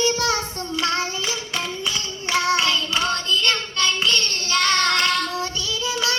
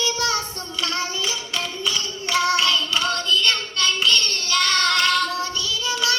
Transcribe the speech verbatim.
മാലയും